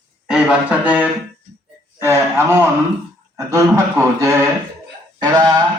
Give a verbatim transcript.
এই বাচ্চাদের এমন দুর্ভাগ্য যে এরা